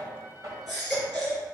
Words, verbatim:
(no speech)